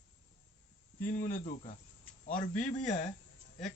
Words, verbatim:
तीन गुने दो का, और बी भी है एक